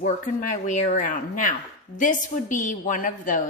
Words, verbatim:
working my way around. Now, this would be one of those